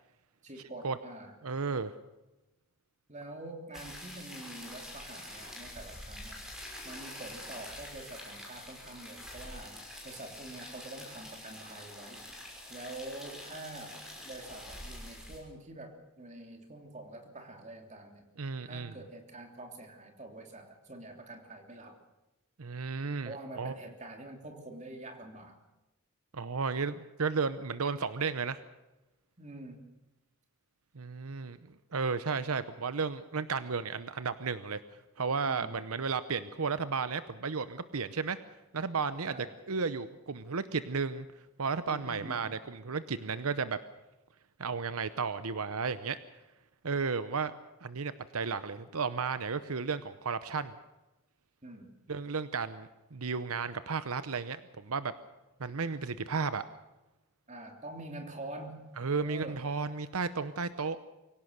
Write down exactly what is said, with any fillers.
ฉีกกฎกฎเออแล้วการที่มันมีรัฐประหารในแต่ละครั้งมันมีผลต่อพวกบริษัทต่างๆค่อนข้างเยอะเพราะว่าบริษัทพวกนี้เขาจะต้องทำประกันภัยไว้แล้วถ้าบริษัทอยู่ในช่วงที่แบบอยู่ในช่วงของรัฐประหารอะไรต่างๆเนี่ยถ้าเกิดเหตุการณ์ความเสียหายต่อบริษัทส่วนใหญ่ประกันภัยไม่รับเพราะว่ามันเป็นเหตุการณ์ที่มันควบคุมได้ยากลำบากอ๋ออย่างนี้ก็โดนเหมือนโดนสองเด้งเลยนะอืมอืมเออใช่ใช่ผมว่าเรื่องเรื่องการเมืองเนี่ยอันดับหนึ่งเลยเพราะว่าเหมือนเหมือนเวลาเปลี่ยนขั้วรัฐบาลแล้วผลประโยชน์มันก็เปลี่ยนใช่ไหมรัฐบาลนี้อาจจะเอื้ออยู่กลุ่มธุรกิจหนึ่งพอรัฐบาลใหม่มาในกลุ่มธุรกิจนั้นก็จะแบบเอายังไงต่อดีวะอย่างเงี้ยเออว่าอันนี้เนี่ยปัจจัยหลักเลยต่อมาเนี่ยก็คือเรื่องของคอร์รัปชันเรื่องเรื่องการดีลงานกับภาครัฐอะไรเงี้ยผมว่าแบบมันไม่มีประสิทธิภาพอ่ะอ่าต้องมีเงินทอนเออมีเงินทอนมีใต้ตรงใต้โต๊ะ